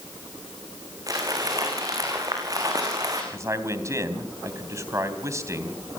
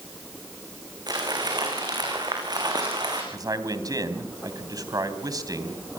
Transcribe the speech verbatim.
As I went in, I could descry Wisting